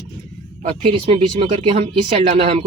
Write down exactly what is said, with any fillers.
और फिर इसमें बीच में करके हम इस साइड लाना है हमको।